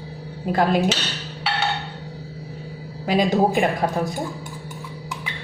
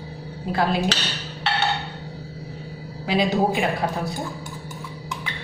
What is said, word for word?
निकाल लेंगे। मैंने धो के रखा था उसे।